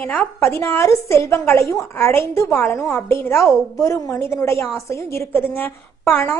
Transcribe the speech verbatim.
ஏன்னா பதினாறு செல்வங்களையும் அடைந்து வாழணும் அப்படின்னு தான் ஒவ்வொரு மனிதனுடைய ஆசையும் இருக்குதுங்க. பணம்,